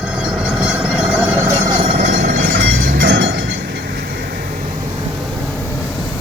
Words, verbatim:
(no speech)